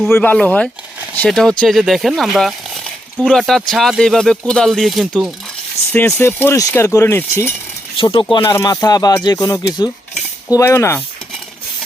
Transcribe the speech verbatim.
খুবই ভালো হয় সেটা হচ্ছে যে দেখেন আমরা পুরাটা ছাদ এইভাবে কোদাল দিয়ে কিন্তু সেঁচে পরিষ্কার করে নিচ্ছি। ছোট কণার মাথা বা যে কোনো কিছু কোবায়ও না।